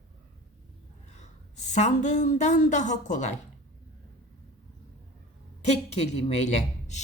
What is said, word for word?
Sandığından daha kolay. Tek kelimeyle